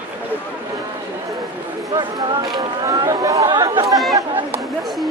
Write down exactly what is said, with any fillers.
Merci.